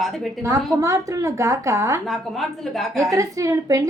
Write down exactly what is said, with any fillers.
బాధ పెట్టి నా కుమార్తెలను గాక నా కుమార్తెలు గాక ఇతర స్త్రీలను పెళ్లి